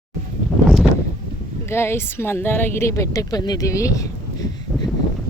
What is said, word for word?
Guys Mandaragiri ಬೆಟ್ಟಕ್ಕೆ ಬಂದಿದ್ದೀವಿ.